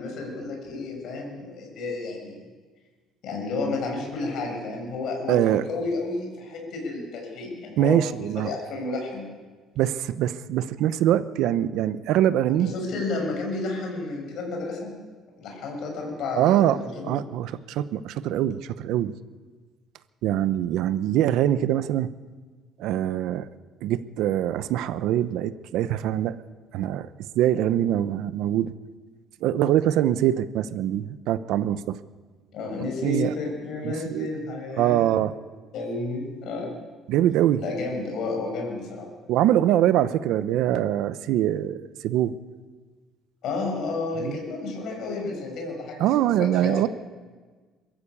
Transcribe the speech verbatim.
المثل يقول لك إيه فاهم، ده يعني يعني اللي هو ما تعملش كل حاجة فاهم، هو هو آه قوي أوي في حتّة التلحين، يعني هو ماشي. بالنسبة لي ما أحسن ملحّن. بس بس بس في نفس الوقت يعني يعني اغلب أنت اغانيه. شُفت لمّا كان بيلحّن كتاب مدرسة؟ لحّنه تلات، أربع اه كتاب اه مدرسة. هو شا- شاطر شاطر قوي، شاطر قوي. يعني يعني ليه اغاني كده مثلا. آه جيت آه اسمعها قريب، لقيت لقيتها فعلا. لا، انا ازاي الاغاني دي مو- موجوده. اغنيه مثلا نسيتك مثلا، دي بتاعت عمرو مصطفى. آه، اغنيه نسيتك ما نسي. في الحياة اه خلّي آه. جامد قوي. لأ جامد، هو هو جامد بصراحة. وعمل اغنيه قريب على فكره، اللي هي سي سيبوه. آه، آه، دي كانت مش قريب أوي، من سنتين والّا حاجة، بس اه بس يعني يعني فاتت.